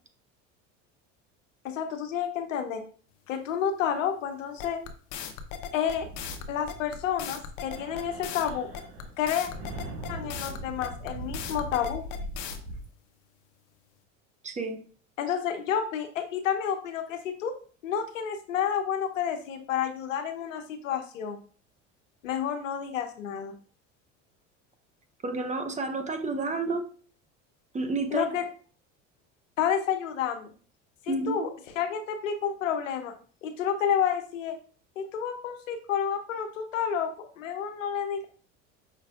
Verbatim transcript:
Exacto, tú tienes que entender que tú no estás loco, entonces eh, las personas que tienen ese tabú crean en los demás el mismo tabú. Sí. Entonces yo y también opino que si tú no tienes nada bueno que decir para ayudar en una situación, mejor no digas nada. Porque no, o sea, no está ayudando, ni te... Lo que está desayudando. Si mm. tú, si alguien te explica un problema y tú lo que le vas a decir es, y tú vas con psicólogo, pero tú estás loco, mejor no le digas.